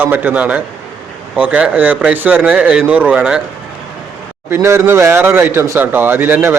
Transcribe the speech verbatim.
പറ്റുന്നതാണ്. Okay, price വരുന്നത് എഴുന്നൂറ് രൂപയാണ്. പിന്നെ വരുന്നത് വേറൊരു ഐറ്റംസ് ആണ് കേട്ടോ. അതിൽ തന്നെ